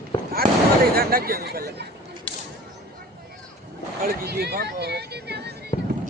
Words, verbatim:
નાખજો પેલા કળગી જે ભાગ